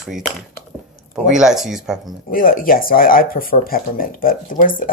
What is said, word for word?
sweetie. But what? We like to use peppermint. We like, yeah, so I, I prefer peppermint. But where's